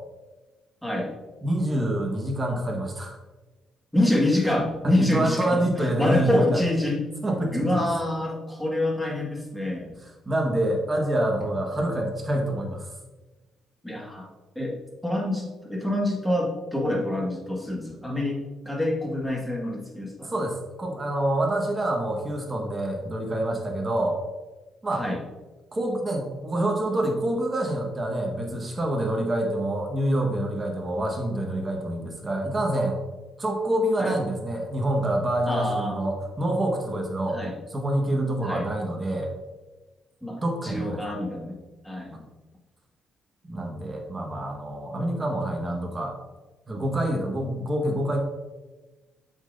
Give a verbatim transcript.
はい。にじゅうにじかんかかりました。にじゅうにじかん ?にじゅうにじかん。丸ほぼいちにち。うわー、これは大変ですね。なんで、アジアの方がはるかに近いと思います。いやー、え、トランジット、え、トランジットはどこでトランジットするんですか？アメリカで国内線乗り継ぎですか？そうです。こ、あの、私らはもうヒューストンで乗り換えましたけど、まあ、はい。航空、ね、ご承知の通り、航空会社によってはね、別にシカゴで乗り換えても、ニューヨークで乗り換えても、ワシントンで乗り換えてもいいんですが、いかんせん、直行便はないんですね。日本からバージン州あのノーフォークってところですけあ、はど、い。そこに行けるところははい。ないので、まあ、どっか自由に行かないと。がみたいなね。はい。なんで、まあまあ、あの、アメリカも、はい、何度か、ごかいで、ご合計ごかい